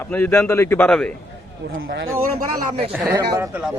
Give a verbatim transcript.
আপনি যদি দেন তাহলে একটু বাড়াবে।